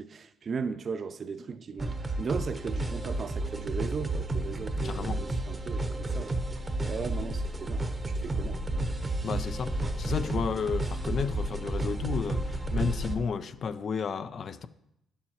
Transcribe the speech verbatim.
Puis même, tu vois, genre, c'est des trucs qui vont... Non, ça crée du contact, enfin, ça crée du réseau, quoi, du réseau. Carrément. Un peu, comme ça. Ouais, maintenant, c'est trop bien. Tu te fais connaître. Bah, c'est ça. C'est ça, tu vois, euh, faire connaître, faire du réseau et tout, euh, même si, bon, euh, je suis pas voué à, à rester